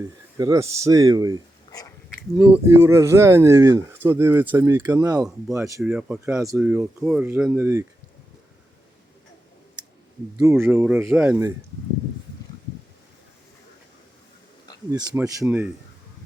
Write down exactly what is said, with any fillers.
Красивий. Ну і урожайний він. Хто дивиться мій канал, бачив, я показую його кожен рік. Дуже урожайний і смачний.